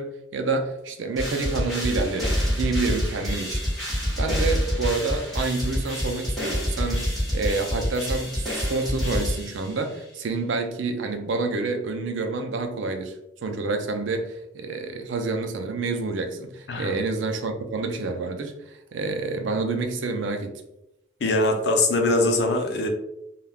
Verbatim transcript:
ya da işte mekanik anlamda ilerlerim diyebilirim kendim için. Ben de bu arada aynı soruyu sana sormak istiyorum. Sen e, hatta sen son sınıf öğrencisin şu anda. Senin belki hani bana göre önünü görmen daha kolaydır. Sonuç olarak sen de e, Haziran'da sanırım mezun olacaksın. E, en azından şu an kafanda bir şeyler vardır. E, ben de duymak isterim, merak ettim. Yani hatta aslında biraz da sana e,